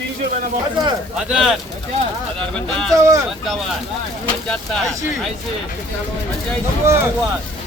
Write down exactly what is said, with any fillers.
हजार हजार पंचावन्न पंचावन्न पंच्याहत्तर ऐंशी पंच्याऐंशी